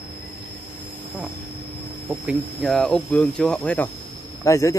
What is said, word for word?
ốp kính ốp gương chiếu hậu hết rồi. Đây giới thiệu